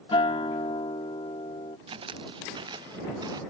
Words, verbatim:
(no speech)